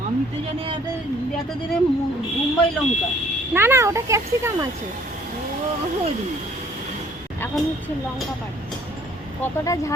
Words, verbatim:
আমি তো জানি এটা এতদিনে মুম্বাই লঙ্কা। না না ওটা ক্যাপসিকাম আছে। ও হরি এখন হচ্ছে লঙ্কা পাতা। কতটা